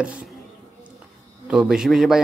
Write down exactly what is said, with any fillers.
তো বেশি বেশি ভাই